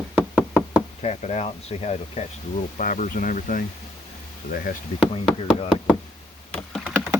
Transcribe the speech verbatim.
tap it out and see how it'll catch the little fibers and everything. So that has to be cleaned periodically.